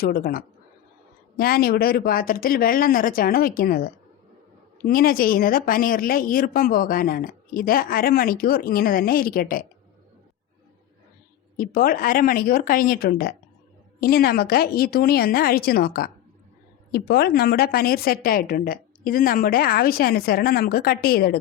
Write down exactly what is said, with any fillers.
ഒഴിച്ചു കൊടുക്കണം. ഞാനിവിടെ ഒരു പാത്രത്തിൽ വെള്ളം നിറച്ചാണ് വയ്ക്കുന്നത്. ഇങ്ങനെ ചെയ്യുന്നത് പനീറിലെ ഈർപ്പം പോകാനാണ്. ഇത് അരമണിക്കൂർ ഇങ്ങനെ തന്നെ ഇരിക്കട്ടെ. ഇപ്പോൾ അരമണിക്കൂർ കഴിഞ്ഞിട്ടുണ്ട്. ഇനി നമുക്ക് ഈ തുണിയൊന്ന് അഴിച്ചു നോക്കാം. ഇപ്പോൾ നമ്മുടെ പനീർ സെറ്റായിട്ടുണ്ട്. ഇത് നമ്മുടെ ആവശ്യാനുസരണം നമുക്ക് കട്ട് ചെയ്തെടുക്കാം.